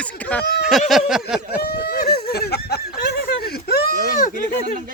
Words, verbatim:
Pili ka na lang.